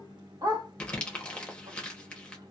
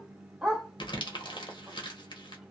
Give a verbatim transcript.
(no speech)